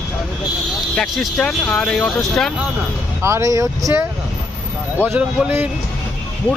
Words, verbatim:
taxi stand আর এই auto stand, আর এই হচ্ছে বজরংবলীর